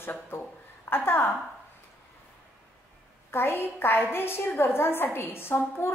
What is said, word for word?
शकतो। आता काही कायदेशीर गरजांसाठी संपूर्ण